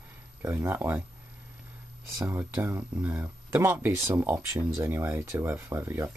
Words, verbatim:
going that way. So I don't know. There might be some options anyway to whether you have